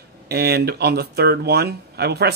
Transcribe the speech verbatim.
And on the third one, I will press